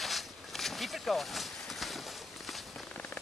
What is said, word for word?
Keep it going.